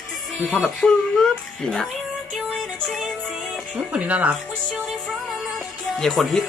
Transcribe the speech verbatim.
มีความแบบปึ๊บอย่างเงี้ยคนนี้น่ารักเนี่ยคนที่